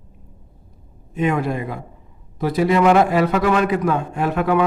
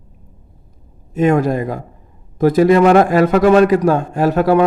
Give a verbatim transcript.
ए हो जाएगा। तो चलिए हमारा अल्फा का मान कितना, अल्फा का मान